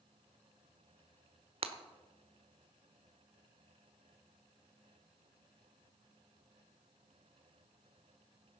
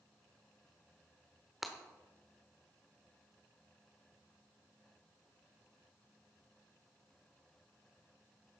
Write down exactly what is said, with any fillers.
(no speech)